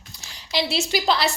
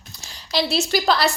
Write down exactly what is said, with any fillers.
And these people are